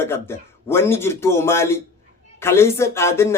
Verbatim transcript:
qabda wanni jirtu maali kaleessa dhaadin